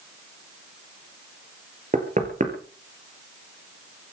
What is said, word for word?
(no speech)